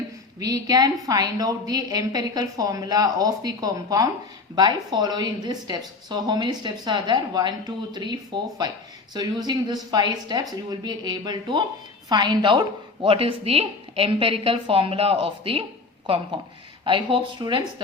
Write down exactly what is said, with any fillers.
we can find out the empirical formula of the compound by following these steps. So how many steps are there? one, two, three, four, five. So using these five steps, you will be able to find out what is the empirical formula of the compound. I hope students